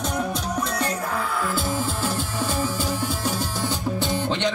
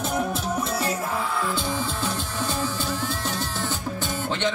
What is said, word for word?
(no speech)